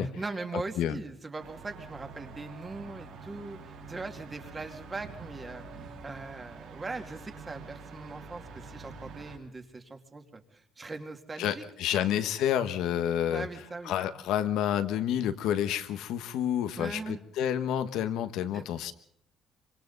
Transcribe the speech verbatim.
Non, mais moi aussi, Puis, c'est pas pour ça que je me rappelle des noms et tout. Tu vois, j'ai des flashbacks, mais euh, euh, voilà, je sais que ça a bercé mon enfance, que si j'entendais une de ces chansons, je, je serais Ja nostalgique. Jeanne et Serge, heu, Ah oui, ça oui. Ra Ranma un demi, le collège Fou Fou Fou, enfin je peux Mhm. tellement, tellement, tellement Et t'en citer.